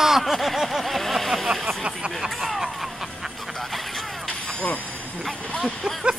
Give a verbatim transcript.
Oh.